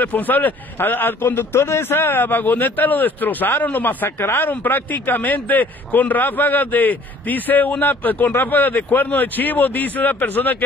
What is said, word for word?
Responsable al, al conductor de esa vagoneta lo destrozaron, lo masacraron prácticamente con ráfagas de, dice una, con ráfagas de cuerno de chivo, dice una persona que